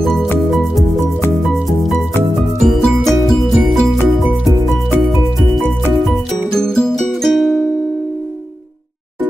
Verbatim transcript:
(no speech)